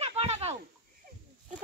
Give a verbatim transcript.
बड़ा बाबू